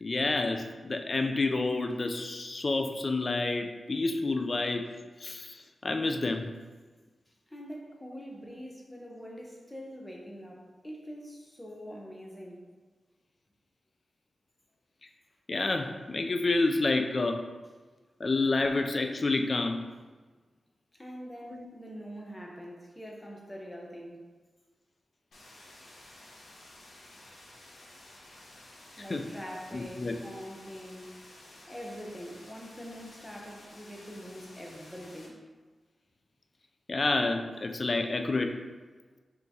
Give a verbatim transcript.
Yes, the empty road, the soft sunlight, peaceful vibes. I miss them. And that cool breeze when the world is still waking up. It feels so amazing. Yeah, make you feels like uh, life it's actually calm. And then the noon happens. Here comes the real thing. Like traffic, Exactly. honking, everything. Once the noon started, we get to lose everything. Yeah, it's like accurate.